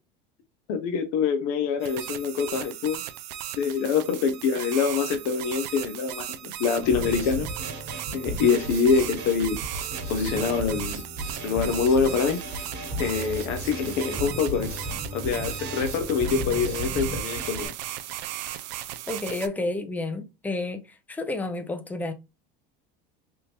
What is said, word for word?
Así que tuve media hora leyendo cosas de fútbol, de las dos perspectivas, del lado más estadounidense y del lado más latinoamericano, eh, y decidí de que estoy posicionado en un lugar muy bueno para mí. Eh, así que un poco eso. O sea, reparto mi tiempo ahí en eso y también es como... Ok, ok, bien. Eh, yo tengo mi postura.